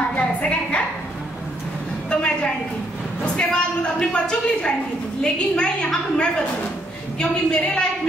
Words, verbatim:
second है तो मैं ज्वाइन की, उसके बाद मतलब अपने बच्चों के लिए ज्वाइन की थी, लेकिन मैं यहाँ पे मैं बदली क्योंकि मेरे लाइफ